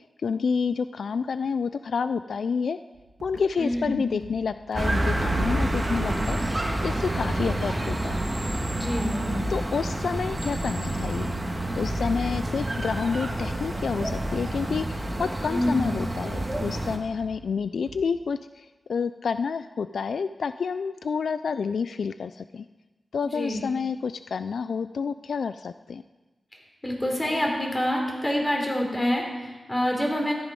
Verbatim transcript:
कि उनकी जो काम कर रहे हैं वो तो खराब होता ही है, वो उनके फेस पर भी हुँ। दिखने लगता है, उनके कामों में दिखने लगता है, इससे काफ़ी इफ़ेक्ट होता है। जी। तो उस समय क्या करना चाहिए? उस समय क्विक ग्राउंडेड टेक्निक क्या हो सकती है? क्योंकि बहुत कम समय हुँ। होता है, तो उस समय हमें इमीडिएटली कुछ अ, करना होता है ताकि हम थोड़ा-सा रिलीफ़ फ़ील कर सकें। तो अगर उस जी। समय कुछ करना हो तो वो क्या कर सकते हैं? बिल्कुल सही आपने कहा कि कई बार जो होता है अ, जब हमें